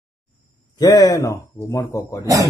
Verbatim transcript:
Keno, gumon koko di.